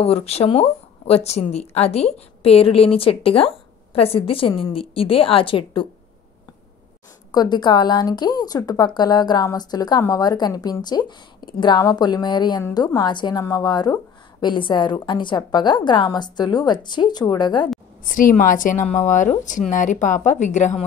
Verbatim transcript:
వృక్షము వచ్చింది. అది పేరులేని చెట్టుగా ప్రసిద్ధి చెందింది. ఇదే ఆ చెట్టు. కొద్ది కాలానికి చుట్టుపక్కల గ్రామస్తులకు అమ్మవారు కనిపించి గ్రామ పొలిమేర యందు మాచేనమ్మవారు వెలిశారు అని చెప్పగా గ్రామస్తులు వచ్చి చూడగా శ్రీ మాచేనమ్మవారు చిన్నారి పాప విగ్రహము